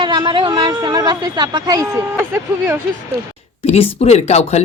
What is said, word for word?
আমারও মারছে, আমার বাচ্চা চাপা খাইছে, খুবই অসুস্থ। পিরিজপুরের কাউখালী